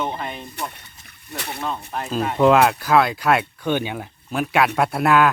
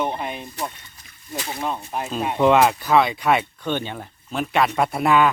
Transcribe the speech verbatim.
ให้พวกเลยพวกน้องไปเพราะว่าค่ายค่ายเคลื่อนอย่างไรเหมือนการพัฒนา